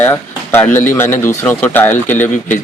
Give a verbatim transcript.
parallelly मैंने दूसरों को ट्रायल के लिए भी भेज